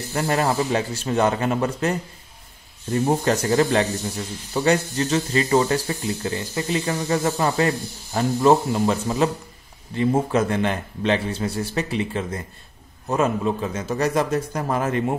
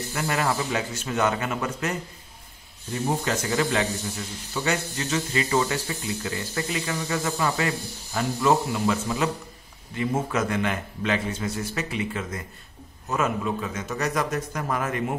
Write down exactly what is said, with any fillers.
देखते हैं मेरे यहाँ पे ब्लैक लिस्ट में जा रखा है नंबर पे, रिमूव कैसे करें ब्लैक लिस्ट में से। तो गाइस जो जो थ्री डॉट है इस पर क्लिक करें। इस पर क्लिक करने के बाद आपको यहाँ पे अनब्लॉक नंबर्स मतलब रिमूव कर देना है ब्लैक लिस्ट में से। इस पर क्लिक कर दें और अनब्लॉक कर दें। तो गाइस आप देख सकते हैं हमारा रिमूव